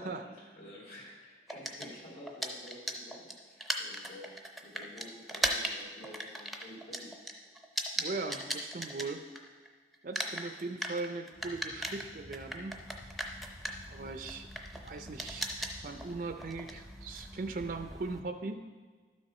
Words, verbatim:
Oh ja, das stimmt wohl. Das könnte auf jeden Fall eine coole Geschichte werden. Aber ich weiß nicht, wann unabhängig. Das klingt schon nach einem coolen Hobby.